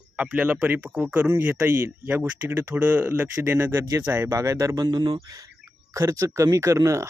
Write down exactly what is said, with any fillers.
आपल्याला परिपक्व करून घेता येईल या गोष्टीकडे थोडं लक्ष देणं गरजेचं आहे. बागायतदार बंधूंनो, खर्च कमी करणं